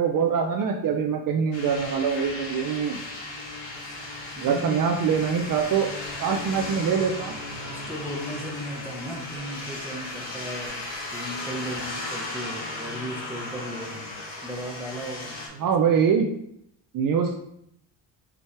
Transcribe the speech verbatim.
वो बोल रहा था ना कि अभी मैं कहीं नहीं जाने वाला हूँ, घर संन्यास लेना ही था तो पाँच मिनट में ले लेता हूँ। उसके बोलने से नहीं होता है ना, तीन चैन करता है, तीन सही लोग करके और भी उसके ऊपर दबाव डाला होगा। हाँ वही न्यूज़